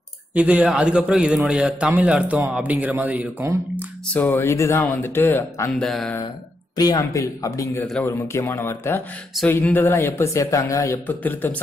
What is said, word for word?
இது அதுக்கப்புறம் இதனுடைய தமிழ் அர்த்தம் அப்படிங்கிற மாதிரி இருக்கும். ஸோ இதுதான் வந்துட்டு அந்த ப்ரீஆம்பிள் அப்படிங்கிறதுல ஒரு முக்கியமான வார்த்தை. ஸோ இந்த இதெல்லாம் எப்போ சேர்த்தாங்க, எப்போ திருத்தம்